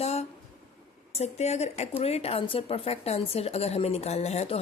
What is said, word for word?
सकते हैं। अगर एक्यूरेट आंसर, परफेक्ट आंसर अगर हमें निकालना है तो